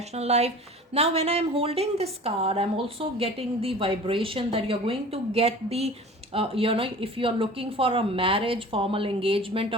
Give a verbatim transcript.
life. Now when I am holding this card, I'm also getting the vibration that you're going to get the uh, you know, if you're looking for a marriage, formal engagement,